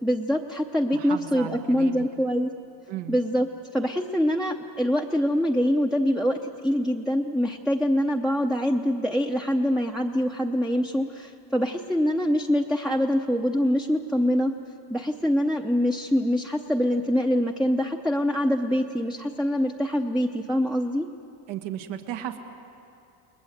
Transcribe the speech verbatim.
بالضبط، حتى البيت نَفْسه محافظة على يبقى في منظر كلامِك. كويس، إمم. بالضبط، فباحس إن أنا الوقت اللي هُم جايينه ده بيبقى وقت تقيل جدًا، محتاجة إن أنا باقعد أعِد الدقايق لحد ما يعدّي ولحد ما يمشوا، فباحس إن أنا مش مرتاحة أبدًا في وجودهم، مش متطمنة، باحس إن أنا مش مش حاسة بالانتماء للمكان ده، حتى لو أنا قاعدة في بيتي، مش حاسة إن أنا مرتاحة في بيتي، فاهمة قصدي؟ أنتِ مش مرتاحة ف